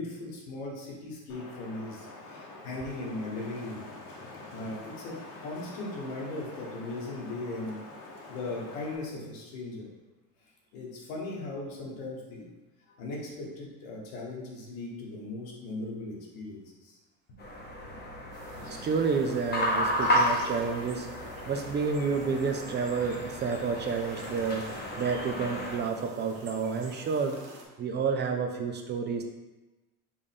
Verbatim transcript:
Beautiful small cityscape from this hanging in my living room. Uh, it's a constant reminder of that amazing day and the kindness of a stranger. It's funny how sometimes the unexpected uh, challenges lead to the most memorable experiences. Stories, uh, speaking of challenges, what's been your biggest travel set or challenge uh, that you can laugh about now? I'm sure we all have a few stories.